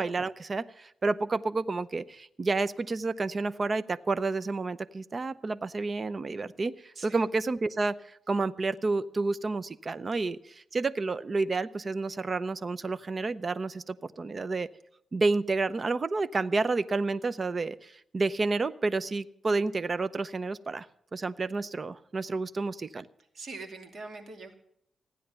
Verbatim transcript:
bailar aunque sea, pero poco a poco como que ya escuchas esa canción afuera y te acuerdas de ese momento que dijiste: "Ah, pues la pasé bien o me divertí". Entonces, Sí. como que eso empieza como a ampliar tu tu gusto musical, ¿no? Y siento que lo lo ideal, pues, es no cerrarnos a un solo género y darnos esta oportunidad de de integrar, a lo mejor no de cambiar radicalmente, o sea, de de género, pero sí poder integrar otros géneros para, pues, ampliar nuestro nuestro gusto musical. Sí, definitivamente yo.